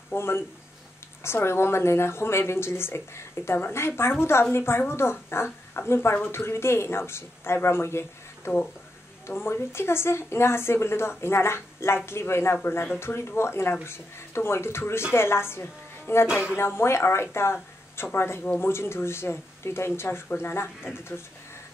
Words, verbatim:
woman sorry woman ne na home evangelist ekta bra nai parbo do apni parbo do na apni parbo thuri de na opse tai bra moi ge to to moi bi thik ase ina hase bole do ina na likely bo ina kurna do thuri do ina buse to moi to thuri se last year ina tai bina moi ara ekta chokra dai bo moi jun thuri se duita in charge kurna na ta to